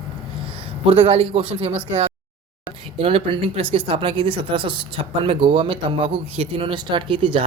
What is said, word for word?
पुर्तगाली की question famous क्या है? इन्होंने प्रिंटिंग प्रेस की स्थापना की थी सत्रह सौ छप्पन में गोवा में। तंबाकू की खेती इन्होंने स्टार्ट की थी।